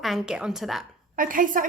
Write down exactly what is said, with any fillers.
and get onto that. Okay, so